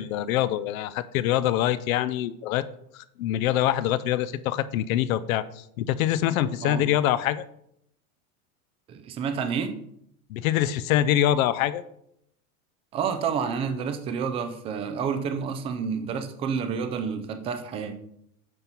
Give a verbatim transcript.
رياضه. انا اخدت رياضه لغايه يعني لغايه من رياضه واحد لغايه رياضه سته، واخدت ميكانيكا وبتاع. انت بتدرس مثلا في السنه دي اه، رياضه او حاجه؟ سمعت عن ايه؟ بتدرس في السنه دي رياضه او حاجه؟ اه طبعا، انا درست رياضه في اول ترم، اصلا درست كل الرياضه اللي خدتها في حياتي.